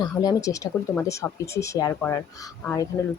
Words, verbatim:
তাহলে আমি চেষ্টা করি তোমাদের সব কিছুই শেয়ার করার। আর এখানে